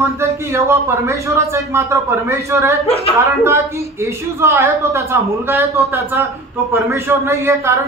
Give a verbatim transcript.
म्हणतात की यहोवा परमेश्वरच एक मात्र परमेश्वर आहे, कारण का की येशू जो आहे तो त्याचा मुलगा आहे, तो त्याचा तो परमेश्वर नाहीये, कारण